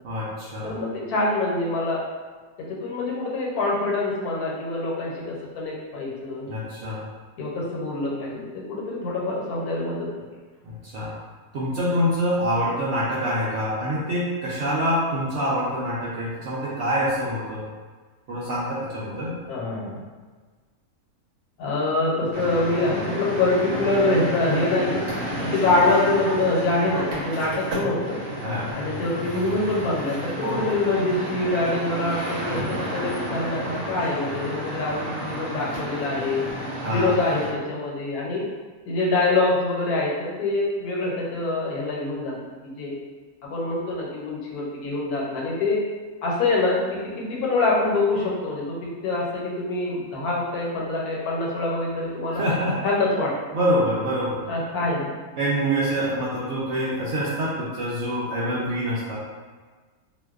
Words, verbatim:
तर अच्छा. मग ते छान म्हणजे मला त्याच्यातून म्हणजे कुठेतरी कॉन्फिडन्स म्हणा किंवा लोकांशी कसं कनेक्ट व्हायचं अच्छा. किंवा कसं बोललं पाहिजे, तर ते कुठेतरी थोडंफार समजायला मदत झाली. अच्छा. तुमचं कोणचं आवडतं नाटक आहे का? आणि ते कशाला तुमचं आवडतं नाटक आहे? त्याच्यामध्ये काय असं होतं? थोडं सांगता त्याच्याबद्दल? हां, हां, हां. अ, तसं मी असं कुठलं पर्टिक्युलर ह्याचं हे नाही. ते गाणं जे आहे ना, ते नाटक पण होतं हां. आणि त्याच्यावरती मूव्ही पण बनलाय. तर ते कुठेतरी मजेशीर आणि मला वाटतं की लोकांना कनेक्ट करण्यासारखं आहे. म्हणजे त्याच्यामध्ये गावाचा जीवन दाखवलेला आहे, हां. विनोद आहे त्याच्यामध्ये आणि ते जे डायलॉग्स वगैरे आहेत, तर ते एक वेगळं त्याचं ह्याला घेऊन जातात, की जे आपण म्हणतो ना, की उंचीवरती घेऊन जातात आणि ते असं आहे ना, की ते किती पण वेळा आपण बघू शकतो. म्हणजे तो पिक्चर असा आहे, की तुम्ही दहा काय, पंधरा काय, पन्नास वेळा बघितलं तरी तुम्हाला छानच वाटतं. बरोबर, बरोबर. असं आहे. काही मूव्ही असे मतलब जो काही असे असतात पिक्चर्स जो एव्हरग्रीन असतात.